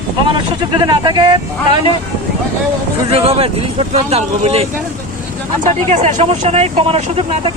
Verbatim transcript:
কমানোর সুযোগ যদি না থাকে তাহলে সুযোগ হবে জিনিসপত্রের দাম কমলে। আচ্ছা ঠিক আছে, সমস্যা নাই, কমানোর সুযোগ না থাকে